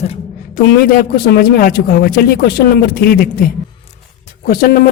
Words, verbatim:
तो उम्मीद है आपको समझ में आ चुका होगा। चलिए क्वेश्चन नंबर थ्री देखते हैं। Question number